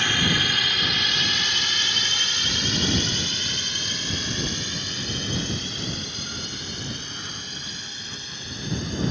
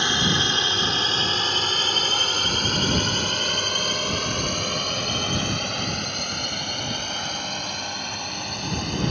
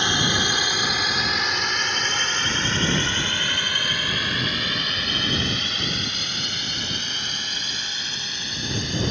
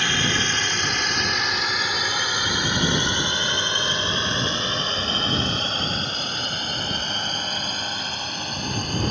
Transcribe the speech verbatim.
(no speech)